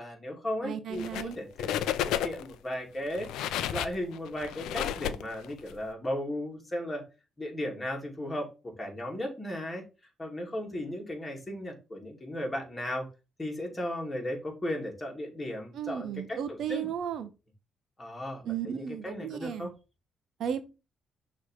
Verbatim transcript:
Và nếu không ấy Hay, hay, thì cũng có hay. thể thử thực hiện một vài cái loại hình, một vài cái cách để mà, như kiểu là, bầu xem là địa điểm nào thì phù hợp của cả nhóm nhất này. Hoặc nếu không thì những cái ngày sinh nhật của những cái người bạn nào thì sẽ cho người đấy có quyền để chọn địa điểm, chọn cái Ừm, cách ưu tổ chức. tiên, đúng hông? Ờ, bạn thấy những cái Ừm, cách này đúng có được nha. không? Ê